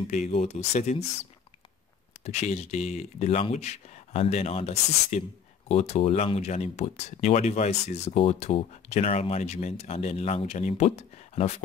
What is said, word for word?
simply go to settings to change the the language, and then under system go to language and input. Newer devices go to general management and then language and input, and of